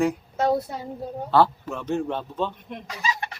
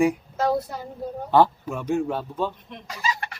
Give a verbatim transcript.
Thousand, bro. Ha? Grabe, grabe ba?